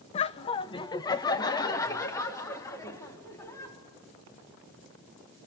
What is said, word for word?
(no speech)